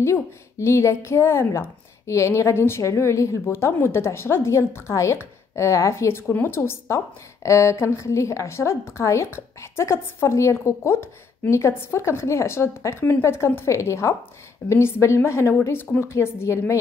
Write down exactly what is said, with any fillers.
نخليوه ليله كامله، يعني غادي نشعلوا عليه البوطه مده عشرة ديال الدقائق، آه عافيه تكون متوسطه. آه كنخليه عشرة دقائق حتى كتصفر ليا الكوكوط. ملي كتصفر كنخليه عشرة دقائق، من بعد كنطفي عليها. بالنسبه للماء انا وريتكم القياس ديال الماء،